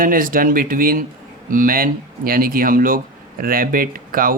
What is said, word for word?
is done between man यानी कि हम लोग रैबिट काउ